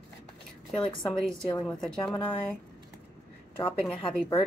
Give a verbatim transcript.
I feel like somebody's dealing with a Gemini, dropping a heavy burden.